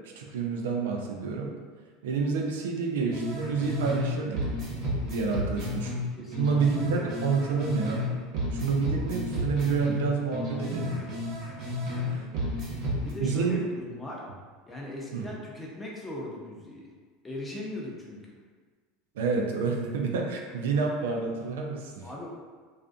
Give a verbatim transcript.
Küçüklüğümüzden bahsediyorum. Elimize bir C D geldiğinde müziği paylaşıyorduk diğer arkadaşımız. Bununla birlikte konuşalım ya. Şunu birlikte üstüne biraz biraz muhabbet edelim. Bir de şöyle bir durum var. Yani eskiden Hı. tüketmek zordu müziği. Erişemiyorduk çünkü. Evet öyle bir Winamp vardı, hatırlar mısın? Abi